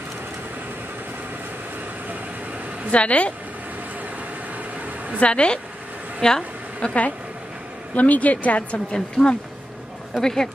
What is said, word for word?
Is that it? Is that it? Yeah? Okay. Let me get Dad something. Come on. Over here.